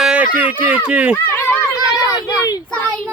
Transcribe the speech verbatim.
কি কি কি